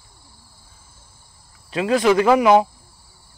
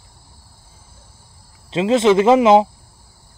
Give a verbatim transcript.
정 교수 어디 갔노?